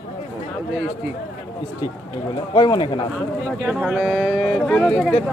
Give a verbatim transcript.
Stick stick এগুলো কয় মন এখানে আছে? এখানে চল্লিশ